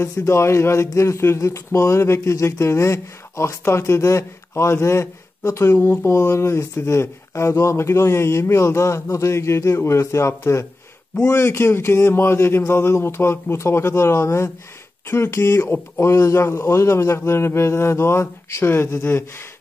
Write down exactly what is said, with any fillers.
dair verdikleri sözleri tutmalarını bekleyeceklerini, aksi takdirde halde NATO'yu unutmamalarını istedi. Erdoğan Makedonya'ya yirmi yılda NATO'ya girdi uyarısı yaptı. Bu iki ülkenin Mardin'de imzaladığı mutabak, mutabakata rağmen Türkiye'yi oyalamayacaklarını belirten Erdoğan şöyle dedi.